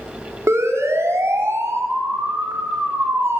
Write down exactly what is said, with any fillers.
(no speech)